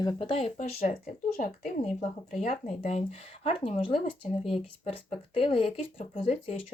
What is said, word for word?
Випадає паж жезлів. Дуже активний і благоприятний день. Гарні можливості, нові якісь перспективи, якісь пропозиції, що